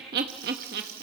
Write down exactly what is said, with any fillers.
(no speech)